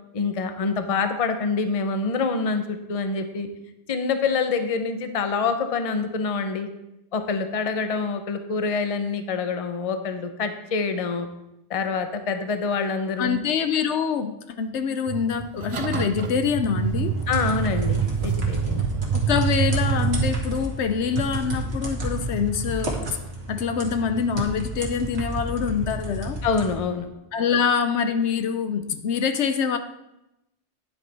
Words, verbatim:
ఇంకా అంత బాధపడకండి మేమందరం ఉన్నాం చుట్టూ అని జెప్పి, చిన్న పిల్లల దగ్గర నుంచి తలా ఒక పని అందుకున్నామండి. ఒకళ్ళు కడగడం, ఒకళ్ళు కూరగాయలన్నీ కడగడం, ఒకళ్ళు కట్ చేయడం, తర్వాత పెద్ద పెద్ద వాళ్ళందరూ అంటే మీరు అంటే మీరు ఇందాక అంటే మీరు వెజిటేరియనా అండి? ఆ! అవునండి. వెజిటేరియన్. ఒకవేళ అంటే ఇప్పుడు పెళ్ళిలో అన్నప్పుడు ఇప్పుడు ఫ్రెండ్స్ అట్లా కొంతమంది నాన్ వెజిటేరియన్ తినేవాళ్ళు గూడా ఉంటారు గదా! అవును. అవును. అలా మరి మీరు మీరే చేసేవా